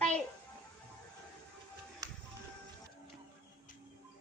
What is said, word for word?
ไป